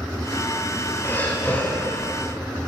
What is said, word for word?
(no speech)